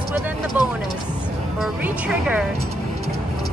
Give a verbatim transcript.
within the bonus or re-trigger